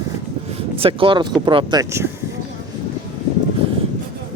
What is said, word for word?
Це коротко про аптеки.